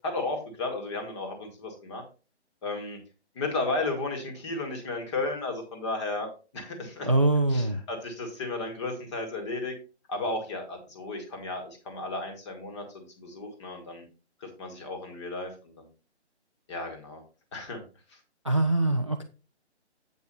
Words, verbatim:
Hat auch oft geklappt, also wir haben dann auch ab und zu was gemacht. Ähm, mittlerweile wohne ich in Kiel und nicht mehr in Köln, also von daher Oh. hat sich das Thema dann größtenteils erledigt. Aber auch ja, also so, ich komme ja ich komme alle ein, zwei Monate zu Besuch, ne, und dann trifft man sich auch in Real Life und dann ja, genau. Ah, ok